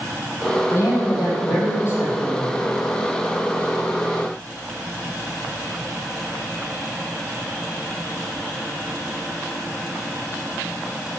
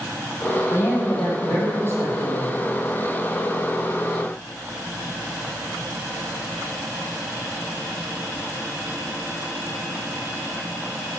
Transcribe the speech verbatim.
And we are very respectful.